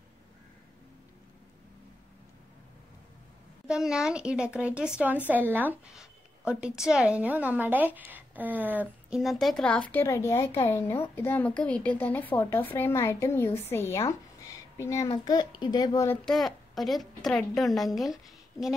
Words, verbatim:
ഇപ്പം ഞാൻ ഈ ഡെക്കറേറ്റീവ് സ്റ്റോൺസ് എല്ലാം ഒട്ടിച്ചു കഴിഞ്ഞു. നമ്മുടെ ഇന്നത്തെ ക്രാഫ്റ്റ് റെഡിയായി കഴിഞ്ഞു. ഇത് നമുക്ക് വീട്ടിൽ തന്നെ ഫോട്ടോ ഫ്രെയിം ആയിട്ടും യൂസ് ചെയ്യാം. പിന്നെ നമുക്ക് ഇതേപോലത്തെ ഒരു ത്രെഡ് ഉണ്ടെങ്കിൽ ഇങ്ങനെ